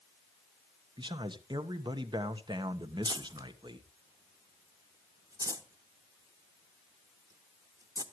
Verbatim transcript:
Besides, everybody bows down to Missus Knightley.